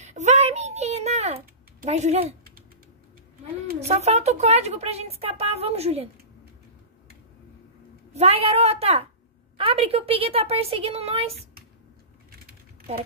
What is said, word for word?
Vai, menina! Vai, Juliana. Hum, Só falta o código pra gente escapar. Vamos, Juliana. Vai, garota! Abre que o Pig tá perseguindo nós.